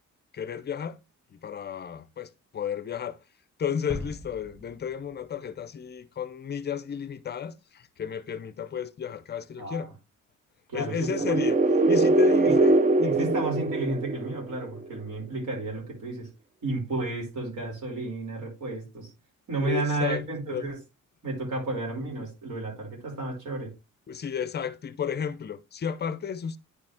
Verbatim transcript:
querer viajar y para pues poder viajar. Entonces, listo, entreguemos una tarjeta así con millas ilimitadas que me permita pues viajar cada vez que yo quiera. Ah, Es- claro, ese ese, sería. Y si te ese, digo, ese está más inteligente que el mío, claro, porque el mío implicaría lo que tú dices, impuestos, gasolina, repuestos. No me da nada de eso, exacto. entonces me toca pagar a mí, no, es- lo de la tarjeta está más chévere. Sí, exacto. Y por ejemplo, si aparte de eso